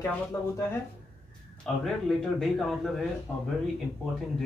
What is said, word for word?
क्या मतलब होता है? A rare letter day का मतलब है a very important day.